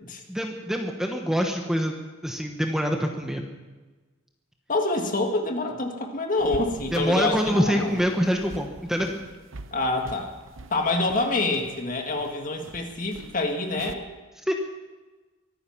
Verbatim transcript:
Dem, dem, eu não gosto de coisa assim, demorada pra comer. Nossa, mas sopa demora tanto pra comer não, assim. Demora quando você comer a quantidade que eu como, entendeu? Ah, tá. Tá, mas novamente, né? É uma visão específica aí, né? Sim.